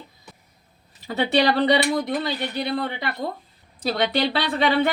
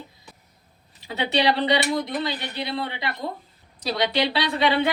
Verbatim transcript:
आता तेल आपण गरम होऊ देऊ. मग जिरे मोहरी टाकू. हे बघा तेल पण असं गरम झालं.